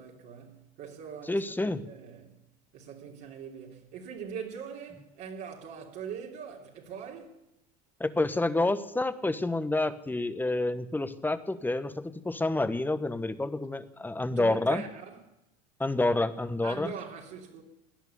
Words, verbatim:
Ecco, eh. Questo sì, sì. È, è stato incredibile. E quindi Viaggione è andato a Toledo e poi? E poi Saragossa, poi siamo andati eh, in quello stato che è uno stato tipo San Marino, che non mi ricordo come, Andorra. Andorra, Andorra. Andorra, sì, scusa.